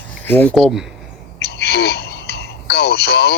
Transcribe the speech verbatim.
วงกลมเก้าสอง